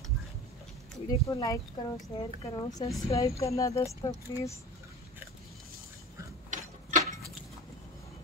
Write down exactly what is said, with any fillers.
Video को like करो, share करो, सब्सक्राइब करना दोस्तों प्लीज़।